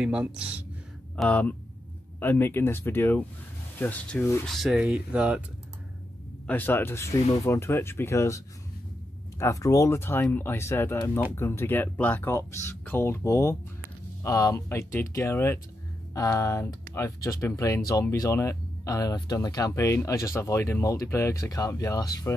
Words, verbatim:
months. um, I'm making this video just to say that I started to stream over on Twitch, because after all the time I said I'm not going to get Black Ops Cold War, um, I did get it, and I've just been playing zombies on it, and I've done the campaign. I just avoided multiplayer because I can't be asked for it.